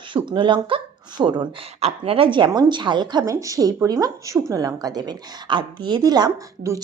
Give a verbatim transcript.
শুকনো লঙ্কা ফোড়ন। আপনারা যেমন ঝাল খাবেন সেই পরিমাণ শুকনো লঙ্কা দেবেন। আর দিয়ে দিলাম দু